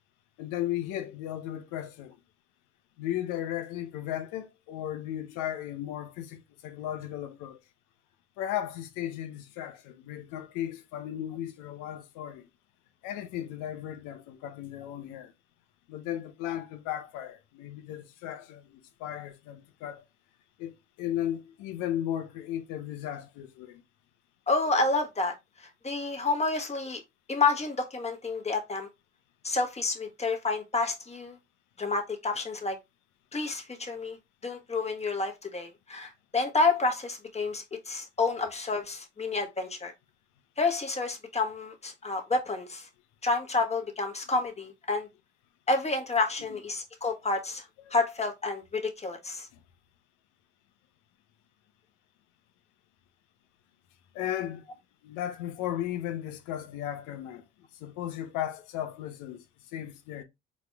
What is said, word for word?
And then we hit the ultimate question. Do you directly prevent it, or do you try a more physical, psychological approach? Perhaps you stage a distraction, bring cupcakes, funny movies, or a wild story. Anything to divert them from cutting their own hair. But then the plan could backfire. Maybe the distraction inspires them to cut it in an even more creative, disastrous way. Oh, I love that. The humorously imagine documenting the attempt, selfies with terrifying past you, dramatic captions like, please future me, don't ruin your life today. The entire process becomes its own absurd mini adventure. Hair scissors becomes uh, weapons, time travel becomes comedy, and every interaction is equal parts heartfelt and ridiculous. And that's before we even discuss the aftermath. Suppose your past self listens, saves their